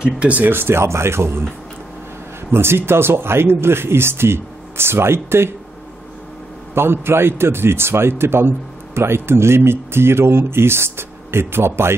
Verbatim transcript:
gibt es erste Abweichungen. Man sieht also, eigentlich ist die zweite Bandbreite oder die zweite Bandbreitenlimitierung ist etwa bei